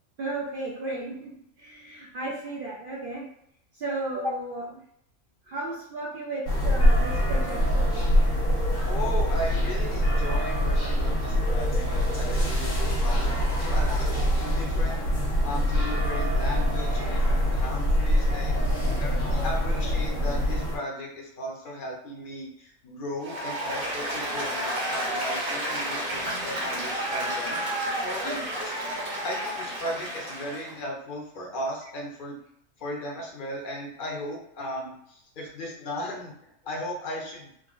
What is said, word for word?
Okay, great. I see that. Okay. So, how's working with uh, this project so far? Oh, I really enjoy working with this project because I really um, travel to different um to different language and different countries, and I really appreciate that this project is also helping me grow and also improve myself by taking interest on this project. So yeah, this I think this project is very helpful for us and for for them as well. And I hope um if this done, I hope I should.